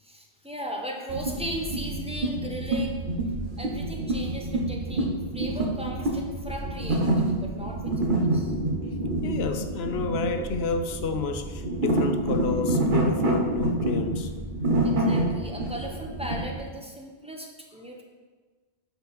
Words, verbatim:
Yeah, but roasting, seasoning, grilling, everything changes with technique. Flavor comes with from creativity, but not with rules. Yes, and uh, variety helps so much. Different colors, different nutrients. Exactly, a colorful palette is the simplest nut-